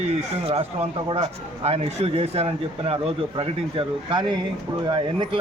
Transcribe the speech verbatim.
ఈ ఇష్యూని రాష్ట్రం అంతా కూడా ఆయన ఇష్యూ చేశారని చెప్పిన ఆ రోజు ప్రకటించారు. కానీ ఇప్పుడు ఆ ఎన్నికల